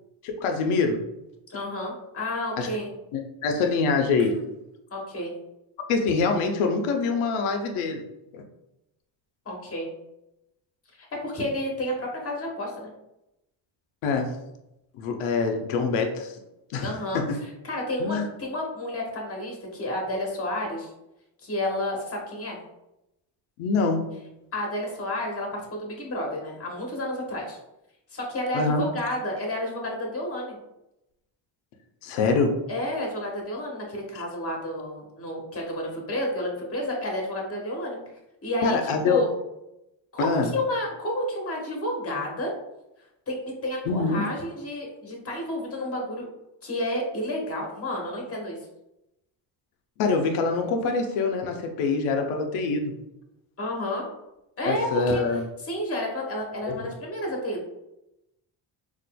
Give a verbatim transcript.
tipo Casimiro. Aham. Ah, Acho que ok. ne nessa linhagem aí. Ok. Porque, assim, realmente eu nunca vi uma live dele. Ok. É porque ele tem a própria casa de aposta, né. É. Vo eh, John Betts. Aham. Cara, tem uma tem uma mulher que tá na lista, que é a Adélia Soares, que ela você sabe quem é? Não. A Adélia Soares, ela participou do Big Brother, né, há muitos anos atrás. Só que ela é Aham. advogada, ela era advogada da Deolane. Sério? É, ela é advogada da Deolane, naquele caso lá do no que a Deolane foi presa Deolane foi presa, ela é advogada da Deolane. E aí, Cara, a Deo tipo, como que hã. uma como que uma advogada tem e tem a Uhum. coragem de de estar envolvida num bagulho que é ilegal? Mano, eu não entendo isso. Cara, eu vi que ela não compareceu, né, na C-P-I, já era pra ela ter ido. Aham. É, porque Essa sim, já era pra ela ela era uma das primeiras a ter ido.